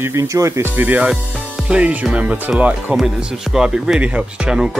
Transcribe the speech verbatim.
If you've enjoyed this video, please remember to like, comment and subscribe. It really helps the channel grow.